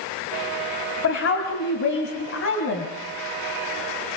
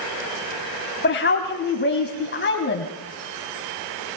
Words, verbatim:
But how can we raise the island?